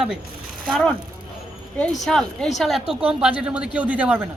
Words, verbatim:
কারণ এই শাল এই শাল এত কম বাজেটের মধ্যে কেউ দিতে পারবে না।